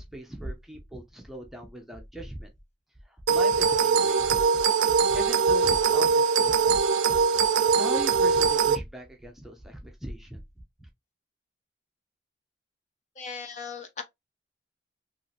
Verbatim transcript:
space for people to slow down without judgment. Life is anyway, even though it often feels uneven. So how do you personally push back against those expectations? Well,